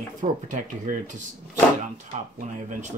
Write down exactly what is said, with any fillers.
throat protector here to sit on top when I eventually